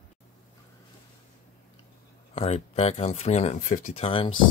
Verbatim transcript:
Alright, back on three hundred fifty times.